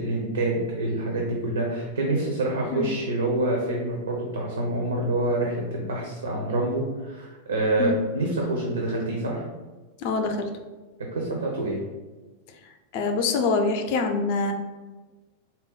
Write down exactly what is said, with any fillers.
الإنتاج، الحاجات دي كلّها. كان نِفْسي الصراحة إمم. أخُش اللي هو فيلم برضه بتاع عصام عمر، اللي هو رحلة البحث عن رامبو. آآ إمم. نِفْسي أخُشه، أنتِ دخلتيه صح؟ آه دخلته. القصة بتاعته إيه؟ آآ بُص، هو بيحكي عن